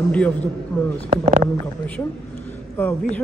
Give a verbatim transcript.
M D of the uh, Sikkim Power Development Corporation. Uh, we have